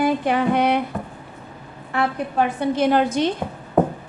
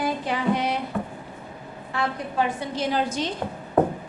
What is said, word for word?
क्या है आपके पर्सन की एनर्जी।